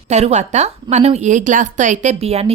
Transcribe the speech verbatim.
తరువాత మనం ఏ గ్లాస్తో అయితే బియ్యాన్ని